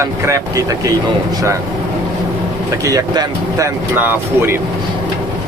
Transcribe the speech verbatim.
крепкий такий, ну, ще такий як тент, тент на фурі.